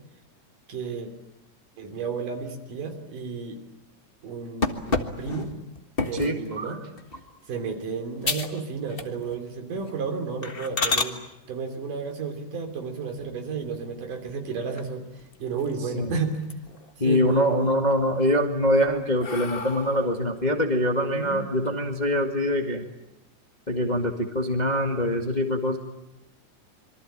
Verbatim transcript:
que es mi abuela, mis tías y un, un primo de mi Sí, mamá, se meten a la cocina, pero uno dice, veo, colaboro, no, no puedo, tome, tómese una gaseosita, tómese una cerveza y no se meta acá que se tira la sazón. Y uno, uy, bueno, sí. sí, Y es uno, muy... uno no, no, ellos no dejan que, que le metan mano a la cocina. Fíjate que yo también, ah, yo también soy así de que, de que cuando estoy cocinando y ese tipo de cosas,